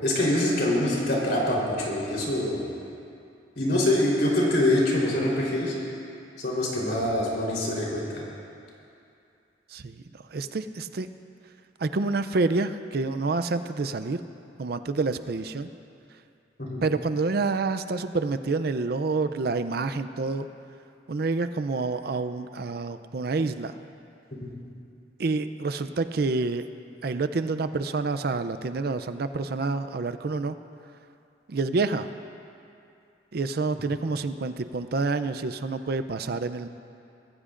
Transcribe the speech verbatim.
Es que hay veces que algunos sí te atrapan mucho y eso. Y no sé, yo creo que de hecho los R P Gs son los que más buena historia cuentan. Sí, no. Este, este, hay como una feria que uno hace antes de salir, como antes de la expedición, uh-huh. Pero cuando uno ya está súper metido en el lore, la imagen, todo, uno llega como a, un, a una isla uh-huh. Y resulta que ahí lo atiende una persona, o sea, lo atiende o sea, una persona a hablar con uno y es vieja y eso tiene como cincuenta y punta de años y eso no puede pasar en el